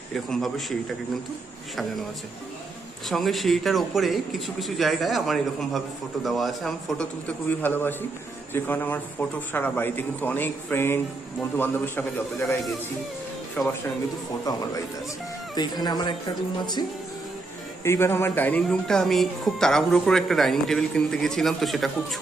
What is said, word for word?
এরকমভাবে সিঁড়িটাকে কিন্তু সাজানো আছে। সঙ্গে সিঁড়িটার ওপরে কিছু কিছু জায়গায় আমার এরকমভাবে ফটো দেওয়া আছে। আমি ফটো তুলতে খুবই ভালোবাসি, যে কারণে আমার ফটো সারা বাড়িতে কিন্তু অনেক ফ্রেন্ড বন্ধু বান্ধবের সঙ্গে যত জায়গায় গেছি সবার সঙ্গে কিন্তু ফটো আমার বাড়িতে আছে। তো এইখানে আমার একটা রুম আছে। এইবার আমার ডাইনিং রুমটা আমি খুব তাড়াহুড়ো করে একটা ডাইনিং টেবিল কিনতে গেছিলাম, তো সেটা খুব